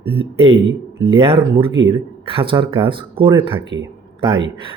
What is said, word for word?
এই লেয়ার মুরগির খাঁচার কাজ করে থাকে। তাই